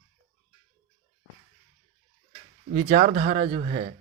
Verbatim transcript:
विचारधारा जो है